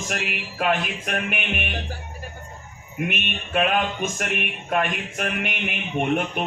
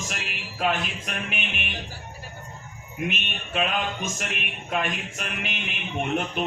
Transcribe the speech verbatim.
कुसरी काहीच नेने, मी कळा कुसरी काहीच नेने बोलतो